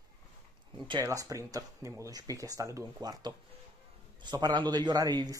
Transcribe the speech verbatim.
c'è la Sprint di MotoGP che sta alle due e un quarto. Sto parlando degli orari di